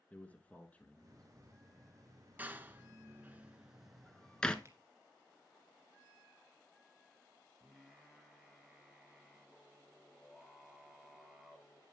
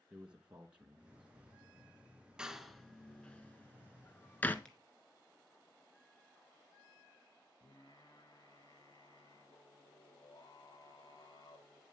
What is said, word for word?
There was a faltering.